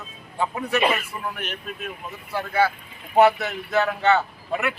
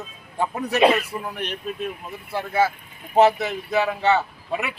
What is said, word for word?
తప్పనిసరి పరిస్థితుల్లో ఏపీ మొదటిసారిగా ఉపాధ్యాయ విద్యారంగ పరిరక్షణ